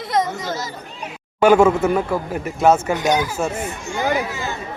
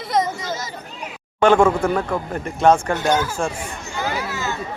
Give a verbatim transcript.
కొరుకుతున్న classical dancers